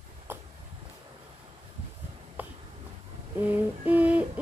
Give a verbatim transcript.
Mm-mm.